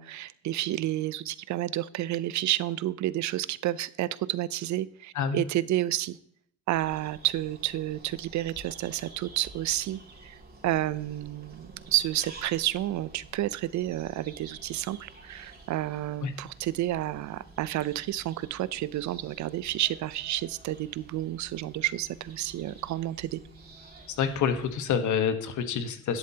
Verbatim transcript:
les fi les outils qui permettent de repérer les fichiers en double et des choses qui peuvent être automatisées Ah et oui. t'aider aussi à te te te libérer, tu vois? Ça ça t'ôte aussi, hem, ce cette pression, heu, tu peux être aidé, heu, avec des outils simples, heu, Ouais. pour t'aider à à faire le tri sans que toi tu aies besoin de regarder fichier par fichier si tu as des doublons ou ce genre de choses, ça peut aussi, heu, grandement t'aider. C'est vrai que pour les photos, ça va être utile,